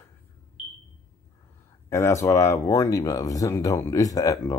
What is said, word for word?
And that's what I warned him of. Don't do that.